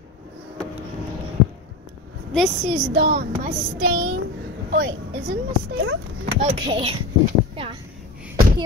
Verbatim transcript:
This is the Mustang. Oh wait, is it a Mustang? Okay. Yeah.